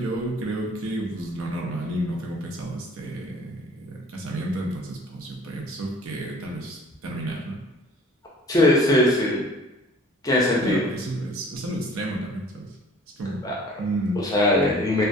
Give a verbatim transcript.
Yo creo que pues, lo normal y no tengo pensado este casamiento, entonces pues yo pienso que tal vez terminar, ¿no? Sí, sí, sí. Tiene sentido. Pero eso es, es a lo extremo también, ¿sabes? Es como... Claro. O mm, sea, dime